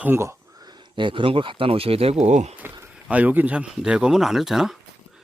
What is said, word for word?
좋은 거, 예, 그런 걸 갖다 놓으셔야 되고, 아, 여긴 참 내검은 안 해도 되나?